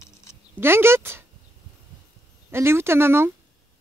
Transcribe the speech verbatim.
Guinguette, elle est où ta maman?